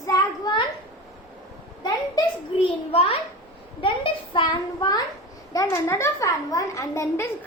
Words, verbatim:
zag one, then this green one, then this fan one, then another fan one, and then this